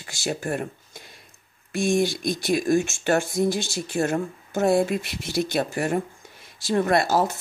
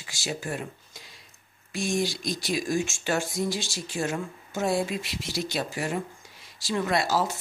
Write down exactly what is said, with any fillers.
çıkış yapıyorum. bir, iki, üç, dört zincir çekiyorum. Buraya bir pipirik yapıyorum. Şimdi buraya altı